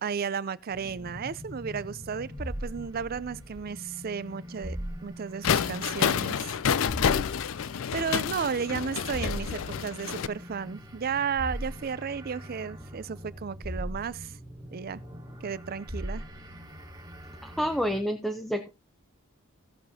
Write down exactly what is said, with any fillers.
ahí a la Macarena. Ese me hubiera gustado ir, pero pues la verdad no es que me sé mucha, muchas de sus canciones. Pero no, ya no estoy en mis épocas de super fan. Ya, ya fui a Radiohead, eso fue como que lo más, y ya quedé tranquila. Ah, bueno, entonces ya